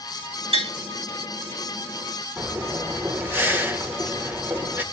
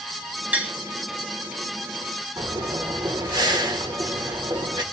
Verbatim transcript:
(no speech)